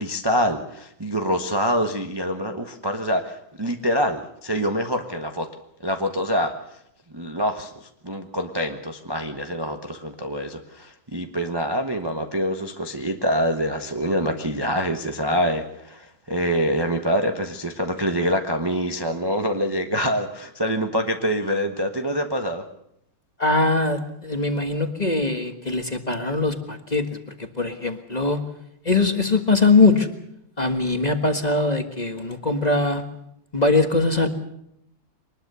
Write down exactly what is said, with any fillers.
cristal y rosados y, y alumbran, uff, parce, o sea, literal, se vio mejor que en la foto. En la foto, o sea, los contentos, imagínense nosotros con todo eso. Y pues nada, mi mamá pidió sus cositas de las uñas, maquillaje, usted sabe. Eh, y a mi padre, pues estoy esperando que le llegue la camisa, no, no le llega, sale en un paquete diferente. ¿A ti no te ha pasado? Ah, me imagino que, que le separaron los paquetes, porque por ejemplo, eso, eso pasa mucho. A mí me ha pasado de que uno compra varias cosas al